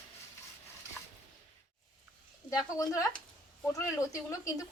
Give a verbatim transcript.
দেখো বন্ধুরা, পটলের লতিগুলো কিন্তু